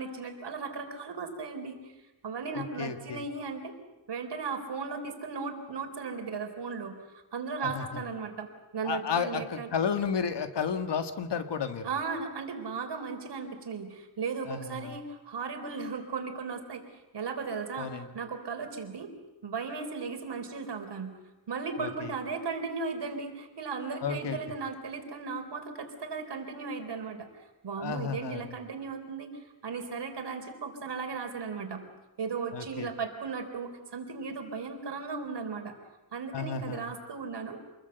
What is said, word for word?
ఇచ్చినట్టు అలా రకరకాలుగా వస్తాయండి. అవన్నీ నాకు ఓకే. ఓకే. నచ్చినయి అంటే వెంటనే ఆ ఫోన్‌లో తీసుకొని నోట్ నోట్స్ అని ఉండిద్ది కదా ఫోన్‌లో. అందులో ఆహాహా! రాసేస్తాననమాట. నన్ను ఆ ఆ నచ్చిన ఆ క డైరెక్టర్ కలలను మీరు ఆ కళలను రాసుకుంటారు కూడా మీరు. ఆ! అంటే బాగా మంచిగా అనిపించినియి. లేదు ఒక్కొక్కసారి ఆహాహా! హారిబుల్ కొన్ని కొన్నొస్తాయి. ఎలాగో తెలుసా? అవునండి. నాకొక కలొచ్చిద్ది. భయమేసి లెగిసి మంచినీళ్ళు తాగుతాను. మళ్ళీ ఓకే. పడుకుంటే అదే కంటిన్యూ అయిద్దండి. ఇలా అందరికి ఓకే. అయిద్దో ఓకే. లేదో నాకు తెలీదు కానీ నాకు మాత్రం ఖచ్చితంగా అది కంటిన్యూ అయిద్దనమాట. వామ్మో! ఇదేంటి ఆహాహా! ఇలా కంటిన్యూ అవుతుంది అని సరే కదా! అని చెప్పి ఒకసారి అలాగే రాశాననమాట. ఏదో వచ్చి ఓకే. ఇలా పట్టుకున్నట్టు సంథింగ్ ఏదో భయంకరంగా ఉందనమాట. అందుకని ఇంక అది ఆహాహా! రాస్తూ ఉన్నాను.